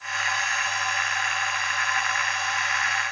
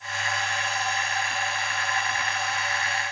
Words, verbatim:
(no speech)